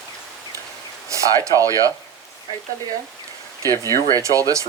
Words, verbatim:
I, Talia, I, Talia, give you, Rachel, this